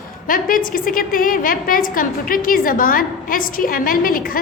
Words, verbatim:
Web page किसे कहते हैं? वेब पेज कंप्यूटर की ज़बान एच टी एम एल में लिखा